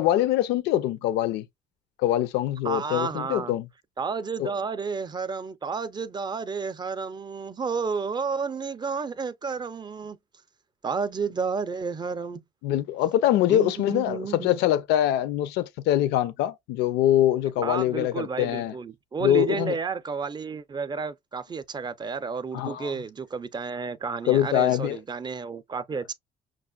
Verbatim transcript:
कव्वाली वगैरह सुनते हो तुम? कव्वाली कव्वाली सॉन्ग्स जो होते हैं वो हाँ सुनते हो हाँ, तुम? तो ताजदारे हरम ताजदारे हरम हो निगाहे करम, ताजदारे हरम। बिल्कुल। और पता है मुझे उसमें ना सबसे अच्छा लगता है नुसरत फतेह अली खान का, जो वो जो कव्वाली हाँ वगैरह बिल्कुल करते भाई हैं, बिल्कुल, वो जो लीजेंड है उन्होंने यार, कव्वाली वगैरह काफी अच्छा गाता है यार। और उर्दू के हाँ जो कविताएं हैं, कहानियां, अरे कविताएं भी। सॉरी, गाने हैं, वो काफी अच्छे